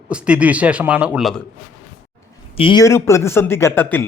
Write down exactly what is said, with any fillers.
സ്ഥിതിവിശേഷമാണ് ഉള്ളത്. ഈ ഒരു പ്രതിസന്ധി ഘട്ടത്തിൽ